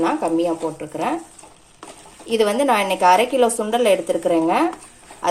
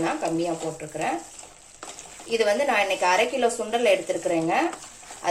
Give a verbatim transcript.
நான் கம்மியாக போட்டிருக்கிறேன். இது வந்து நான் இன்னைக்கு அரை கிலோ சுண்டல் எடுத்துருக்குறேங்க.